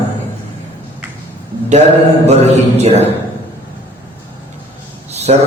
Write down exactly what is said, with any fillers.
dan berhijrah serta